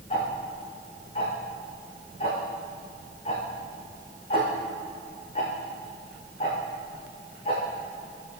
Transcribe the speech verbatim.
(no speech)